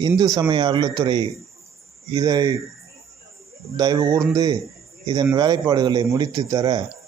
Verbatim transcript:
இந்து சமய அறநிலைத்துறை இதை தயவு கூர்ந்து இதன் வேலைப்பாடுகளை முடித்து தர